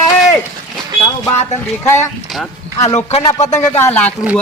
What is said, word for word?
તારો બા તને દેખાયા આ લોખંડ ના પતંગ લાકડું